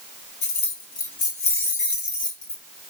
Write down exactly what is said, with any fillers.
(no speech)